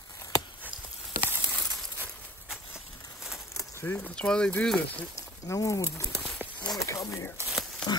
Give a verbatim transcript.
See, that's why they do this. No one would want to come here.